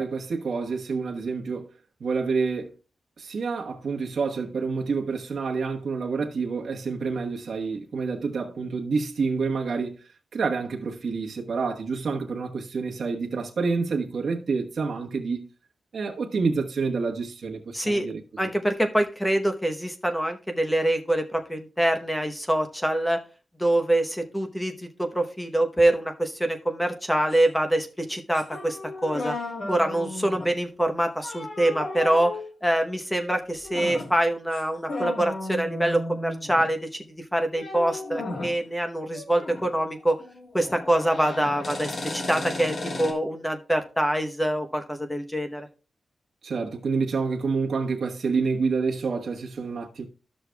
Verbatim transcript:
queste cose se uno ad esempio vuole avere sia appunto i social per un motivo personale e anche uno lavorativo, è sempre meglio, sai, come hai detto te, appunto, distinguere, magari creare anche profili separati, giusto anche per una questione, sai, di trasparenza, di correttezza, ma anche di eh, ottimizzazione della gestione, possiamo Sì, dire così. anche perché poi credo che esistano anche delle regole proprio interne ai social, dove se tu utilizzi il tuo profilo per una questione commerciale vada esplicitata questa cosa. Ora non sono ben informata sul tema, però, ehm, mi sembra che se fai una una collaborazione a livello commerciale e decidi di fare dei post che ne hanno un risvolto economico, questa cosa vada vada esplicitata, che è tipo un advertise o qualcosa del genere. Certo, quindi diciamo che comunque anche queste linee guida dei social si sono un attimo